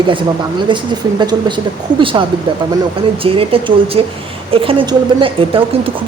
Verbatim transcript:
ঠিক আছে, বা বাংলাদেশে যে ফিল্মটা চলবে সেটা খুবই স্বাভাবিক ব্যাপার, মানে ওখানে যে রেটে চলছে এখানে চলবে না, এটাও কিন্তু খুব